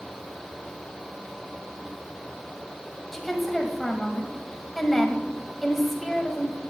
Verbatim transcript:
She considered for a moment, and then, in a spirit of